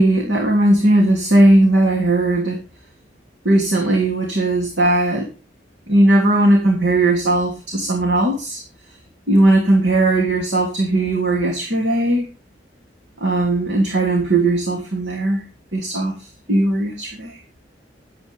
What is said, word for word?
That reminds me of the saying that I heard recently, which is that you never want to compare yourself to someone else. You want to compare yourself to who you were yesterday, um, and try to improve yourself from there based off who you were yesterday.